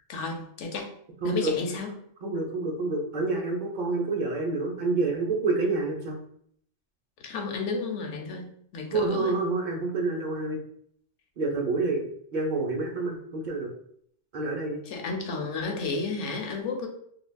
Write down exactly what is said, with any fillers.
Coi, cho chắc, rồi Không bây giờ được, em sao? không được, không được, không được. Ở nhà em có con, em có vợ em nữa, anh về anh quốc quy cả nhà em sao? Không, anh đứng ở ngoài thôi, ngoài Thôi, cửa thôi, thôi, thôi. thôi, em không tin anh đâu anh ơi. Giờ thời buổi này giang hồ thì mát lắm anh, không chơi được. Anh ở đây đi. Chứ anh còn ở thì hả, anh Quốc